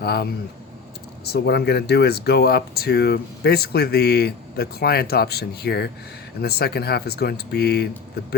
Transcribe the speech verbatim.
Um, so what I'm going to do is go up to basically the, the client option here, and the second half is going to be the